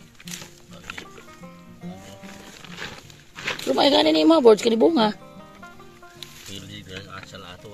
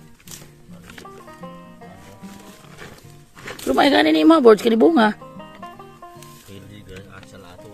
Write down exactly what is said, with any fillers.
Lumayan ka na ni mga boards, kanibunga.